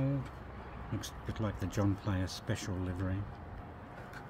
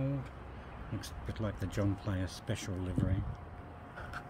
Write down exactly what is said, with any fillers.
Looks a bit like the John Player special livery.